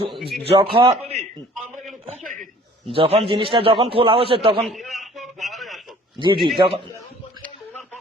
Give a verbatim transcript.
যখন যখন জিনিসটা যখন খোলা হয়েছে তখন জি জি যখন